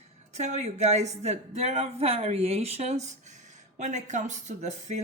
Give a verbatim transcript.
tell you guys that there are variations when it comes to the feeling